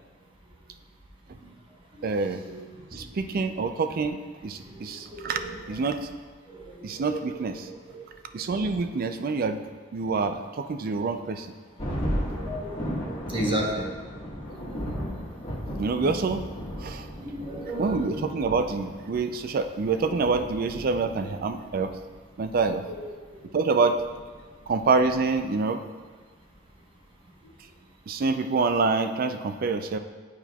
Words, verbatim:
Uh, Speaking or talking is is is not is not weakness. It's only weakness when you are you are talking to the wrong person. Exactly. You know, we also when we were talking about the way social we were talking about the way social media can harm health, mental health. We talked about comparison. You know, seeing people online, trying to compare yourself.